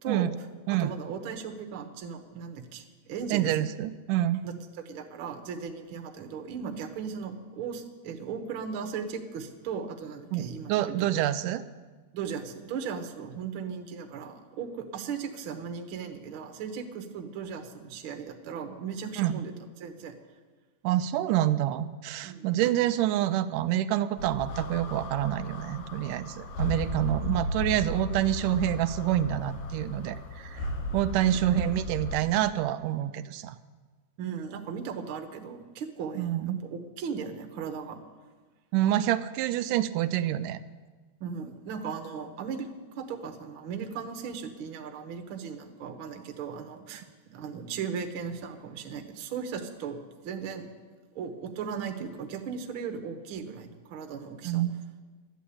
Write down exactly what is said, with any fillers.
うと、ん、うあとまだん。大谷翔平があっちの、なんだっけ、エンジエンェルスゼルス。うん。だった時だから全然人気なかったけど、今逆にそのオース、えっと、オークランドアスレチックスと、あとなんだっけ、今ド、言っドたジャースドジャース。ドジャースは本当に人気だから、オークアスレチックスはあんま人気ないんだけど、アスレチックスとドジャースの試合だったらめちゃくちゃ混んでた、全然。あ、そうなんだ。まあ、全然その、なんかアメリカのことは全くよくわからないよね。とりあえず。アメリカの、まあとりあえず大谷翔平がすごいんだなっていうので、大谷翔平見てみたいなとは思うけどさ。うん、なんか見たことあるけど、結構うね、やっぱん。大きいんだよね、体が。うん、まあひゃくきゅうじゅっセンチ超えてるよね。うん、なんかあの、アメリカとかさ、アメリカの選手って言いながらアメリカ人なのかわかんないけど、あの、あの中米系の人なのかもしれないけど、そういう人たちと全然お劣らないというか、逆にそれより大きいぐらいの体の大きうさ。ん。